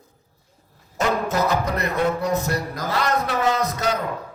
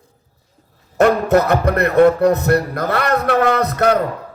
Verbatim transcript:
उनको अपने होठों से नवाज नवाज कर